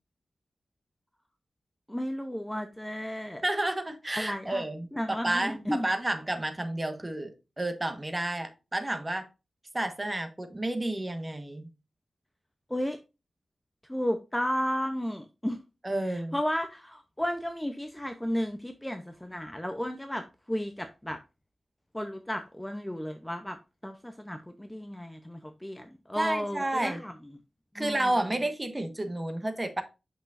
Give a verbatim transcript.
ไม่รู้อ่ะเจ๊อะไร เอออ่ะนางป๊าป๊าว่าไง ป๊าป๊าถามกลับมาคำเดียวคือเออตอบไม่ได้อ่ะป๊าถามว่าศาสนาพุทธไม่ดียังไงอุ๊ยถูกต้อง เอ เพราะอว่าอ้วนก็มีพี่ชายคนหนึ่งที่เปลี่ยนศาสนาแล้วอ้วนก็แบบคุยกับแบบคนรู้จักอ้วนอยู่เลยว่าแบบแล้วศาสนาพุทธไม่ดียังไงอะทำไมเขาเปลี่ยนโอ้ใช่ใช่ก็ถามอืคือเรามอ่ะไม่ได้คิดถึงจุดนู้นเข้าใจปะ